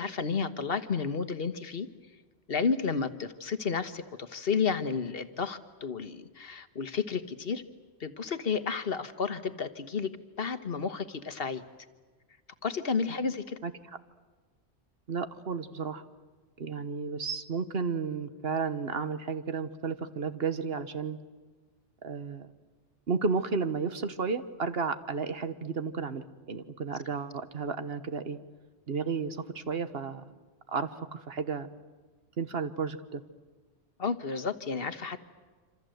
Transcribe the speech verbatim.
عارفة إن هي هتطلّعِك من الmood اللي أنتِ فيه، لعلمِك لمّا بتبسطي نَفْسِك وتفصلي عن ال الضغط وال والفكر الكتير، بتبُصّي تلاقي أحلى أفكار هتبدأ تيجي لِك بعد ما مُخِّك يبقى سعيد. فكّرتِ تعملي حاجة زي كده؟ معاكِ حق. لأ خالص بصراحة، يعني بس ممكن فعلًا أعمل حاجة كده مختلفة اختلاف جذري علشان آآ ممكن مُخّي لمّا يفصل شوية أرجع ألاقي حاجة جديدة ممكن أعملها، يعني ممكن أرجع بالضبط. وقتها بقى إن أنا كده إيه، دماغي صَفِت شوية فأعرف أفكّر في حاجة تنفع للproject ده. آه بالضبط، يعني عارفة حت